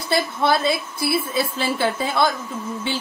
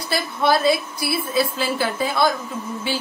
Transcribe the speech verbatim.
step हर एक चीज explain करते हैं और